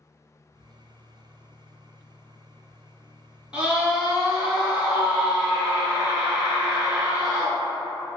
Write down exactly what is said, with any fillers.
Oh!